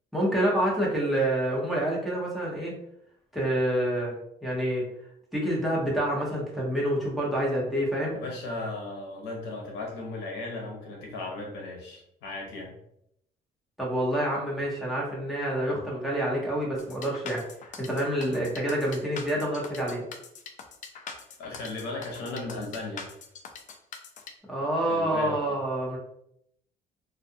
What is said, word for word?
ممكن ابعت لك ال- ام العيال كده مثلا ايه، ت... يعني تديك الدهب بتاعها مثلا تتمنه وتشوف برضه عايز قد ايه، يا فاهم. باشا والله انت لو هتبعت لي ام العيال انا ممكن اديك العربيه ببلاش عادي يعني. طب والله يا عم ماشي، انا عارف ان هي لا يختم غالي عليك قوي، بس ما اقدرش يعني، انت فاهم ال- انت كده جبتني زياده ما اقدرش عليه. خلي بالك عشان انا من البانيا. ال... اه